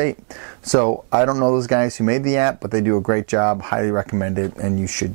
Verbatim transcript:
So I don't know those guys who made the app, but they do a great job. Highly recommend it, and you should